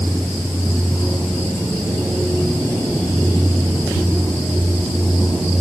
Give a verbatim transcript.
(no speech)